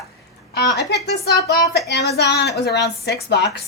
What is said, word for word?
Uh, I picked this up off of Amazon. It was around six bucks.